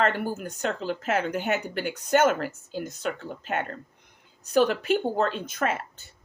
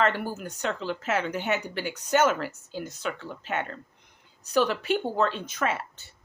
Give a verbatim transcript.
to move in the circular pattern. There had to be accelerants in the circular pattern. So the people were entrapped.